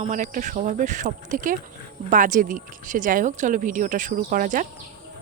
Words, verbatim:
আমার একটা স্বভাবের সব থেকে বাজে দিক। সে যাই হোক, চলো ভিডিওটা শুরু করা যাক।